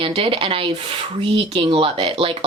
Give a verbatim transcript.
and I freaking love it. Like,